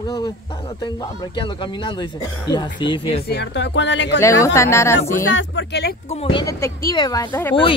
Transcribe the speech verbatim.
No tengo hambre, aquí ando caminando, dice. Y así, fíjese. Es cierto, cuando le encontramos, le gusta andar así. Le gusta porque él es como bien detective, va. Entonces le